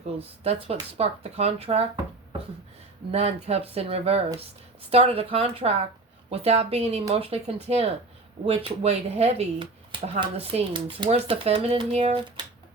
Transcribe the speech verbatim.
Goes, that's what sparked the contract. Nine Cups in reverse. Started a contract without being emotionally content, which weighed heavy behind the scenes. Where's the feminine here?